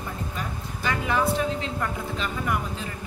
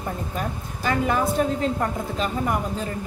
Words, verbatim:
பண்ணிப்பேன். அண்ட் லாஸ்ட்டாக ரிவீல் பண்ணுறதுக்காக நான் வந்து ரெண்டு